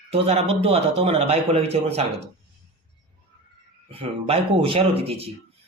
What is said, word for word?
तो जरा बद्दू होता, तो म्हणाला बायकोला विचारून सांगतो. बायको हुशार होती तिची,